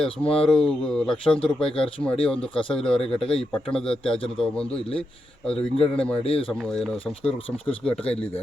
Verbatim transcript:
ಸುಮಾರು ಲಕ್ಷಾಂತರ ರೂಪಾಯಿ ಖರ್ಚು ಮಾಡಿ ಒಂದು ಕಸ ವಿಲೇವಾರಿ ಘಟಕ ಈ ಪಟ್ಟಣದ ತ್ಯಾಜ್ಯನ ತೊಗೊಬಂದು ಇಲ್ಲಿ ಅದರ ವಿಂಗಡಣೆ ಮಾಡಿ ಸಂ ಏನು ಸಂಸ್ಕೃತ ಸಂಸ್ಕರಿಸುವ ಘಟಕ ಇಲ್ಲಿದೆ.